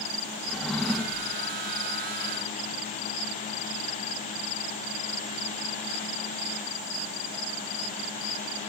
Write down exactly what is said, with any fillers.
(no speech)